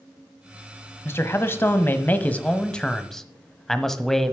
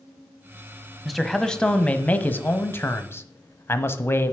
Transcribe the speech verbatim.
Mister Heatherstone may make his own terms. I must waive